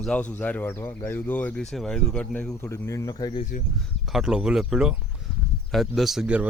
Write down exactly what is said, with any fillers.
જાઉં છું ઝાર વાટવા. ગાયું દોવાઈ ગઈ છે, વાયદું કાઢી નાખ્યું, થોડીક નીંદ નખાઈ ગઈ છે. ખાટલો ભલે પીડ્યો. રાત દસ અગિયાર